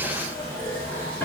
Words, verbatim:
(no speech)